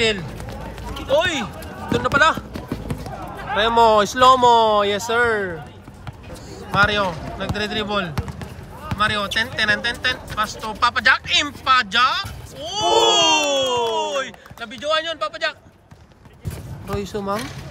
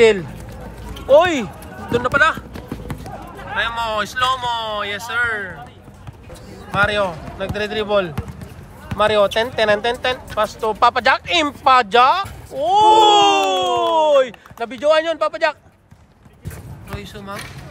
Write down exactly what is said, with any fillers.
Uy! Doon na pala. Remo, slow mo. Yes, sir. Mario, nagdre-dribble. Mario, ten, ten, ten, ten. Pass to Papa Jack. Impa Jack. Uy! Nabidyoan yun, Papa Jack. Roy Sumang.